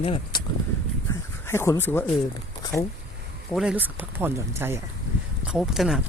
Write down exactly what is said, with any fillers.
นี่แบบให้คนรู้สึกว่าเออเขาเขาได้รู้สึกพักผ่อนหย่อนใจอ่ะเขาพัฒนา